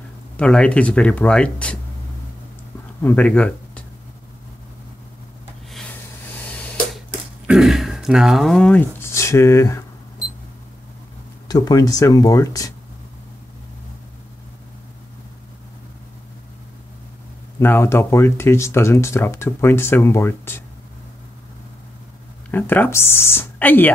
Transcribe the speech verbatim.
The light is very bright. Very good. Now it's uh, two point seven volts. Now the voltage doesn't drop. two point seven volt. It drops. Ayya!